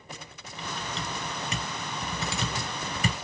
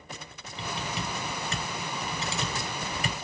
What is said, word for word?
(no speech)